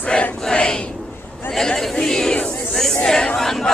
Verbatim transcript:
spread plain. Let the fields, the steppe